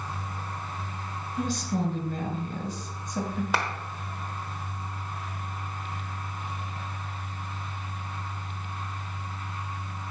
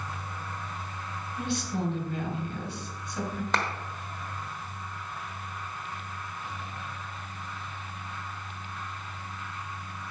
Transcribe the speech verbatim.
I just know a good man he is. So.